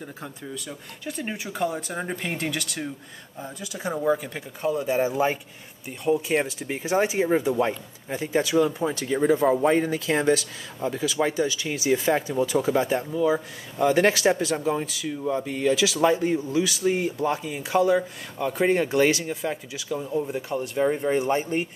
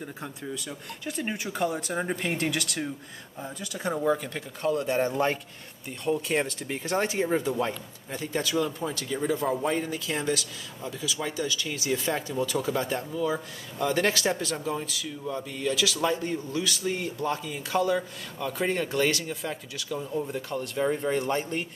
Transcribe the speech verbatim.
going to come through. So just a neutral color. It's an underpainting just to uh, just to kind of work and pick a color that I like the whole canvas to be, because I like to get rid of the white. And I think that's real important to get rid of our white in the canvas uh, because white does change the effect, and we'll talk about that more. Uh, the next step is I'm going to uh, be uh, just lightly, loosely blocking in color, uh, creating a glazing effect and just going over the colors very, very lightly.